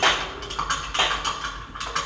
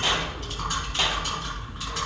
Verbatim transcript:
(no speech)